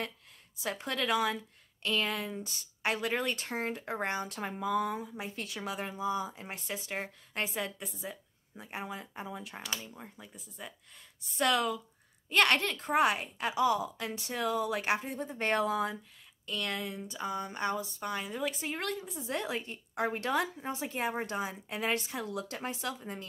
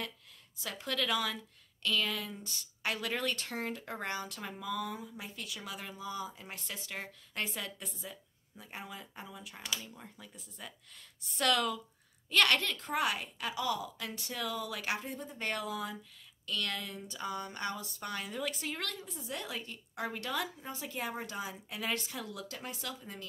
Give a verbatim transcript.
So I put it on, and I literally turned around to my mom, my future mother-in-law, and my sister, and I said, this is it. Like, I don't want to, I don't want to try on anymore. Like, this is it. So, yeah, I didn't cry at all until, like, after they put the veil on, and um, I was fine. They're like, so you really think this is it? Like, are we done? And I was like, yeah, we're done. And then I just kind of looked at myself in the mirror.